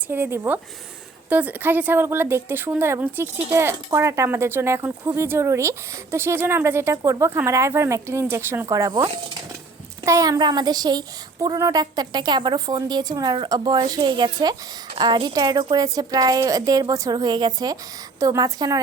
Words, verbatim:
ছেড়ে দিব। তো খাসি ছাগলগুলো দেখতে সুন্দর এবং চিকচিকে করাটা আমাদের জন্য এখন খুবই জরুরি। তো সেই জন্য আমরা যেটা করব, খামারে আইভারমেকটিন ইনজেকশন করাবো। তাই আমরা আমাদের সেই পুরনো ডাক্তারটাকে আবারও ফোন দিয়েছি। ওনার বয়স হয়ে গেছে, রিটায়ার্ডও করেছে, প্রায় দেড় বছর হয়ে গেছে। তো মাঝখানে